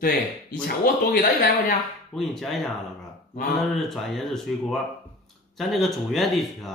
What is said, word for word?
对，一千我多给他一百块钱。我给你讲一下啊，老哥，我那是专业是水果，咱这个中原地区啊。